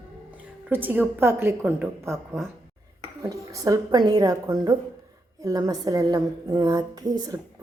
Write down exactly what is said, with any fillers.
ರುಚಿಗೆ ಉಪ್ಪು ಹಾಕ್ಲಿಕ್ಕೆ ಉಂಟು, ಉಪ್ಪು ಹಾಕುವ. ಸ್ವಲ್ಪ ನೀರು ಹಾಕ್ಕೊಂಡು ಎಲ್ಲ ಮಸಾಲೆ ಎಲ್ಲ ಹಾಕಿ ಸ್ವಲ್ಪ